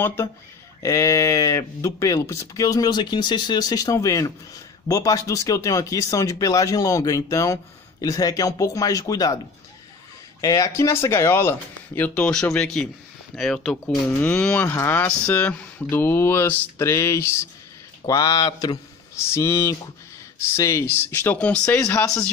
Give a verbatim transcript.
conta é, do pelo, porque os meus aqui, não sei se vocês estão vendo, boa parte dos que eu tenho aqui são de pelagem longa, então eles requerem um pouco mais de cuidado. É, aqui nessa gaiola, eu tô, deixa eu ver aqui, é, eu tô com uma raça, duas, três, quatro, cinco, seis, estou com seis raças de